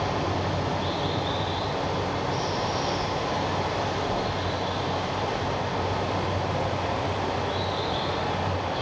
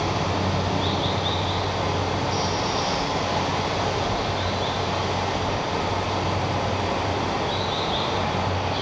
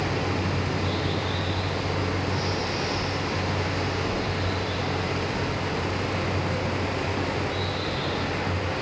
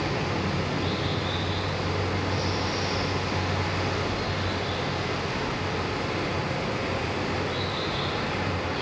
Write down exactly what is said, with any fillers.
(no speech)